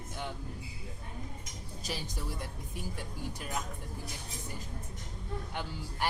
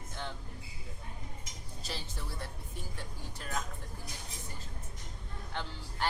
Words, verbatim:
um, change the way that we think, that we interact, that we make decisions. Um, I